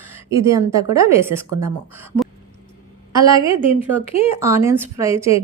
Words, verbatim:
ఇది అంతా కూడా వేసేసుకుందాము. అలాగే దీంట్లోకి ఆనియన్స్ ఫ్రై చే